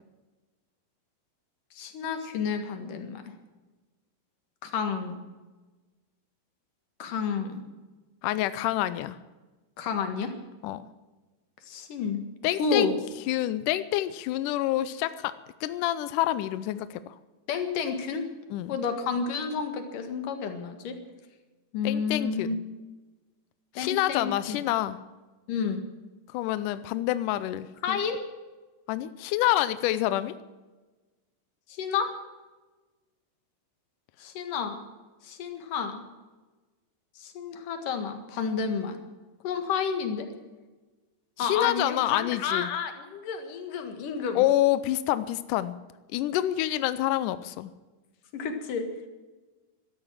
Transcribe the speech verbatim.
신하균의 반대말. 강. 강. 아니야, 강 아니야. 강 아니야? 어. 신. 땡땡균. 땡땡균으로 시작하, 끝나는 사람 이름 생각해봐. 땡땡균? 응. 왜 나 강균성밖에 생각이 안 나지? 음... 땡땡균. 신하잖아, 신하. 응. 그러면은 반대말을. 하인? 아니, 신하라니까, 이 사람이? 신하? 신하. 신하. 신하잖아, 반대말. 그럼 하인인데? 신하잖아. 아, 아니지. 아, 아, 임금, 임금, 임금. 오, 비슷한, 비슷한. 임금균이란 사람은 없어. 그치.